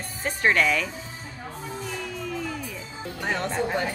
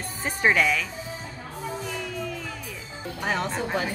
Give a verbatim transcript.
Sister Day. I also bought